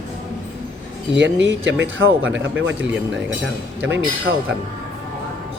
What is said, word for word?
เหรียญนี้จะไม่เท่ากันนะครับไม่ว่าจะเหรียญไหนก็ช่างจะไม่มีเท่ากัน